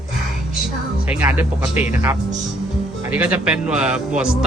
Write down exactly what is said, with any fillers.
ใช้งานได้ปกตินะครับอันนี้ก็จะเป็นโหมด